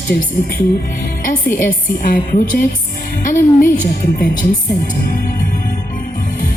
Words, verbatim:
include S A S C I projects and a major convention center.